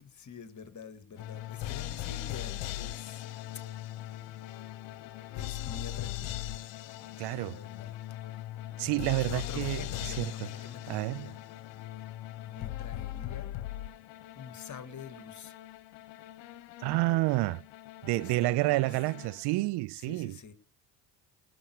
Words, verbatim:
Sí, es verdad, es verdad. Es que sí, es, es muy atractivo. Claro. Sí, la verdad es que es cierto. A ver. Me traería un sable de luz. Ah, de, de la Guerra de las Galaxias. Sí, Sí, sí, sí. sí.